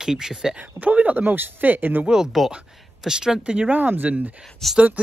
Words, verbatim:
keeps you fit. Well, probably not the most fit in the world, but for strengthening your arms and strengthening